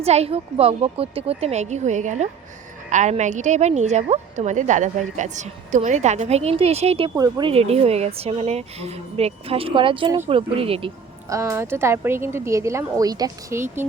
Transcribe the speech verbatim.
যাই হোক, বক বক করতে করতে ম্যাগি হয়ে গেল, আর ম্যাগিটা এবার নিয়ে যাব তোমাদের দাদাভাইয়ের কাছে। তোমাদের দাদাভাই কিন্তু এই সাইডে পুরোপুরি রেডি হয়ে গেছে, মানে ব্রেকফাস্ট করার জন্য পুরোপুরি রেডি। তো তারপরে কিন্তু দিয়ে দিলাম, ওইটা খেয়েই কিন্তু